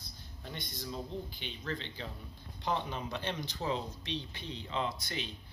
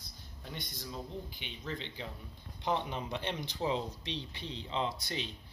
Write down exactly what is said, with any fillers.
And this is a Milwaukee rivet gun, part number M twelve B P R T.